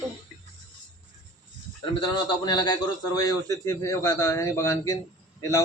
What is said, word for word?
तर मित्रांनो आता आपण याला काय करू, सर्व व्यवस्थित हे बघा आता हे बघा आणखीन